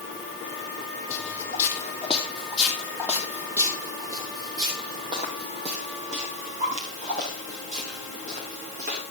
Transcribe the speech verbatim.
(no speech)